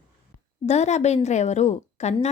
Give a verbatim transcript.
the Ra ಬೇಂದ್ರೆಯವರು Kannada